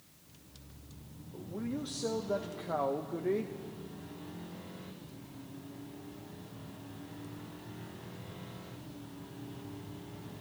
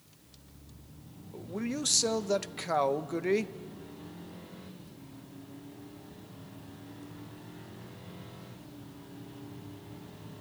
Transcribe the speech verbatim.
Will you sell that cow, Goody?